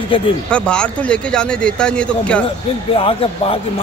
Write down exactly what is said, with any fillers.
के दिन पर बाहर तो लेके जाने देता नहीं, तो क्या फिर आके बाहर की